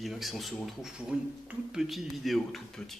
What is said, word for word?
Divox, on se retrouve pour une toute petite vidéo, toute petite.